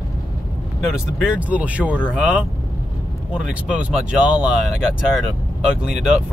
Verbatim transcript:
Notice the beard's a little shorter, huh? Wanted to expose my jawline. I got tired of uglying it up for